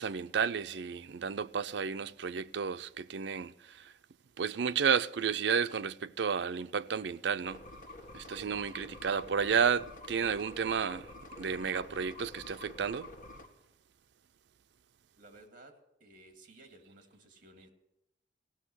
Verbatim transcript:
ambientales y dando paso a unos proyectos que tienen pues muchas curiosidades con respecto al impacto ambiental, ¿no? Está siendo muy criticada. ¿Por allá tienen algún tema de megaproyectos que esté afectando? La verdad, eh, sí hay algunas concesiones